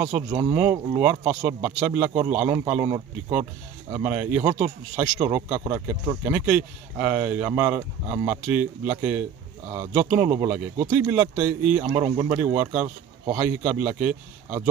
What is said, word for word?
পাছত জন্ম লোৱাৰ পাছত বাচ্চাবিলাকৰ লালন পালনৰ দিশত মানে ইহঁতৰ স্বাস্থ্য ৰক্ষা কৰাৰ ক্ষেত্ৰত কেনেকৈ আমাৰ মাতৃবিলাকে যত্ন ল'ব লাগে গোটেইবিলাক এই আমাৰ অংগনবাড়ী ৱাৰ্কাৰ সহায়িকাবিলাকে